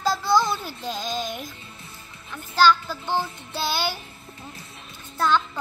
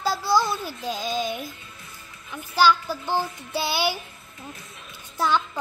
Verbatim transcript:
Unstoppable today. Unstoppable today. Stop.